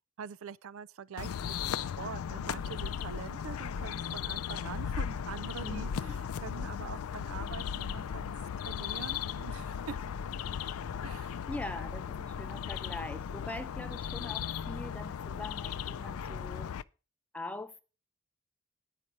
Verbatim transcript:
Also vielleicht kann man es vergleichen mit Sport. Manche sind Talente, die können es von Anfang an, und andere, die können aber auch an Arbeit trainieren. Ja, das ist ein schöner Vergleich. Wobei ich glaube schon auch viel damit zusammenhängt, wie man so auf